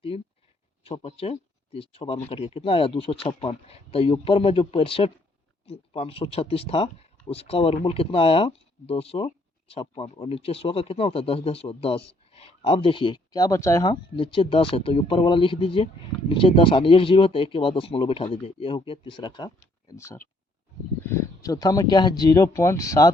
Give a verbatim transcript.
तीन छः पच्चीस तीस, छः बार में कट गया, कितना आया दो सौ छप्पन। तो ऊपर में जो पैंसठ पाँच सौ छत्तीस था उसका वर्गमूल कितना आया दो सौ छप्पन, और नीचे सौ का कितना होता है दस दस सौ दस। अब देखिए क्या बचा है, यहाँ नीचे दस है तो ऊपर वाला लिख दीजिए, नीचे दस आने एक जीरो है तो एक के बाद दशमलव बैठा दीजिए। ये हो गया तीसरा का आंसर। चौथा में क्या है जीरो पॉइंट सात